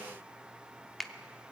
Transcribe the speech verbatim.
(no speech)